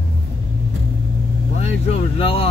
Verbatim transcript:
万一做不知道啊。